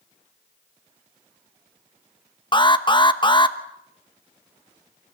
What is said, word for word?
(no speech)